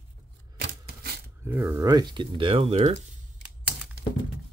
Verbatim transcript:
All right, getting down there.